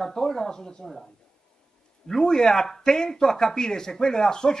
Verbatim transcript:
Cattolica è un'associazione laica. Lui è attento a capire se quello è associazione